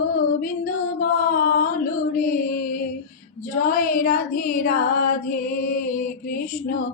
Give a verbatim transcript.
গোবিন্দ বলো রে, জয় রাধে রাধে কৃষ্ণ